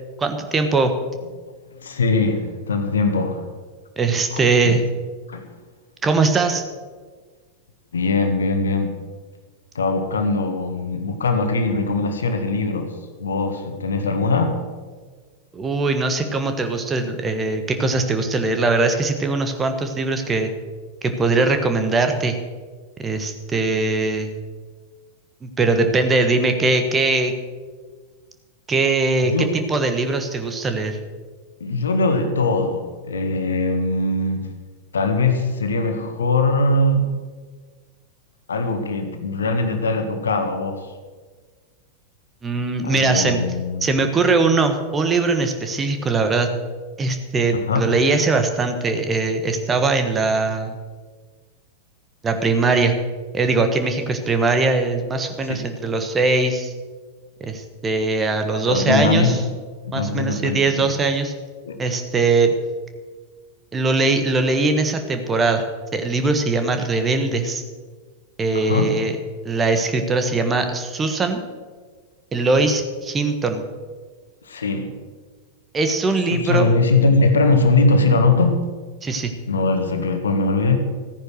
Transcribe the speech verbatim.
¿Cuánto tiempo? Sí, tanto tiempo. Este, ¿cómo estás? Bien, bien, bien. Estaba buscando, buscando aquí recomendaciones de libros. ¿Vos tenés alguna? Uy, no sé cómo te gusta, eh, qué cosas te gusta leer. La verdad es que sí tengo unos cuantos libros que, que podría recomendarte. Este, pero depende, dime qué, qué, qué, qué Yo, tipo de libros te gusta leer. yo leo de todo. Eh, tal vez sería mejor algo que realmente te haya tocado a vos. Mm, mira, se, Algo. se me ocurre uno, un libro en específico, la verdad. Este, Ajá. lo leí hace bastante. Eh, estaba en la, la primaria. Eh, digo, aquí en México es primaria, es más o menos entre Sí. los seis, este, a los doce doce años. años, más o menos sí, Ujú. diez, doce años. Este, lo leí, lo leí en esa temporada. El libro se llama Rebeldes. Ajá. Eh, la escritora se llama Susan Eloise Hinton. Sí. Es un Escuchame, libro, necesito- espérame un segundito, si lo anoto. sí, sí, No vaya a ser que después me olvide.